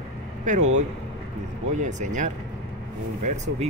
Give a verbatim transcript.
Pero hoy les voy a enseñar un verso bíblico.